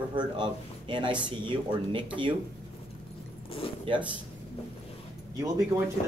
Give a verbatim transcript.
Ever heard of N I C U or N I C U? Yes? You will be going to the